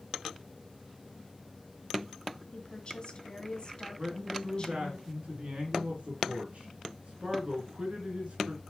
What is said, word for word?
He purchased various dark Threatened to move back into the angle of the porch. Spargo quitted his